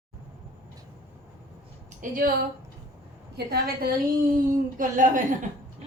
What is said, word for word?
এই যে খেতে হবে তো করলে হবে না।